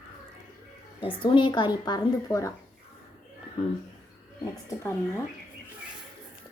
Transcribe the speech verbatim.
இந்த சூனியக்காரி பறந்து போகிறா. ம் நெக்ஸ்ட்டு பாருங்கள்.